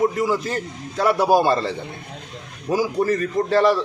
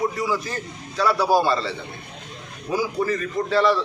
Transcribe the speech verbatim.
report देऊन होती त्याला दबाव मारला जातो म्हणून कोणी रिपोर्ट द्यायला